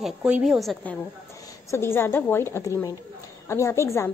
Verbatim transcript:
है, कोई भी हो सकता है वो। So these are the void agreement. अब यहाँ पे एग्जाम्पल